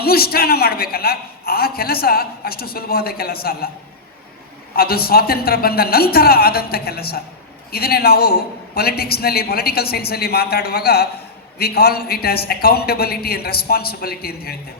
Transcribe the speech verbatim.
ಅನುಷ್ಠಾನ ಮಾಡಬೇಕಲ್ಲ, ಆ ಕೆಲಸ ಅಷ್ಟು ಸುಲಭವಾದ ಕೆಲಸ ಅಲ್ಲ. ಅದು ಸ್ವಾತಂತ್ರ್ಯ ಬಂದ ನಂತರ ಆದಂಥ ಕೆಲಸ. ಇದನ್ನೇ ನಾವು ಪೊಲಿಟಿಕ್ಸ್ನಲ್ಲಿ ಪೊಲಿಟಿಕಲ್ ಸೈನ್ಸಲ್ಲಿ ಮಾತಾಡುವಾಗ we call it as accountability and responsibility ಅಂತ ಹೇಳ್ತೇವೆ.